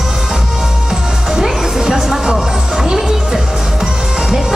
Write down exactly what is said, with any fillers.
ブレックス広島校アニメキッズレッド